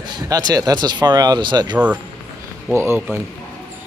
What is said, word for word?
That's it. That's as far out as that drawer will open.